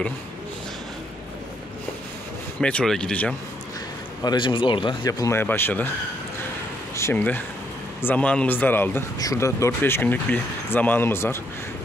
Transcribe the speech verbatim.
Metroya gideceğim. Aracımız orada. Yapılmaya başladı. Şimdi zamanımız daraldı. Şurada dört beş günlük bir zamanımız var.